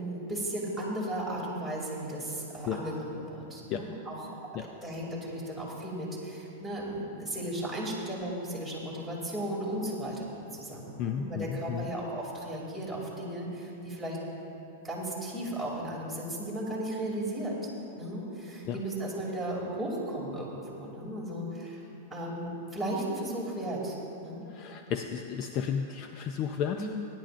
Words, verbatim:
ein bisschen andere Art und Weise, wie das äh, Ja, angegangen wird. ja, Ne? Auch ja. Da hängt natürlich dann auch viel mit, ne, seelischer Einstellung, seelischer Motivation und so weiter zusammen. Mhm, Weil der mhm, Körper ja mhm. auch oft reagiert auf Dinge, die vielleicht ganz tief auch in einem sitzen, die man gar nicht realisiert. Ne? Die Ja, müssen erstmal wieder hochkommen irgendwo. Ne? Also ähm, vielleicht ein Versuch wert. Ne? es ist ist definitiv 'n Versuch wert.